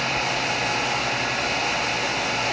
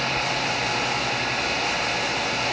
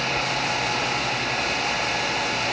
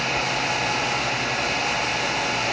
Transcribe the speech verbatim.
(no speech)